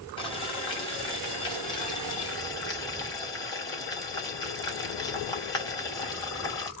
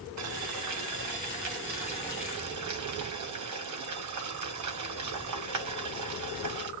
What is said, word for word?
(no speech)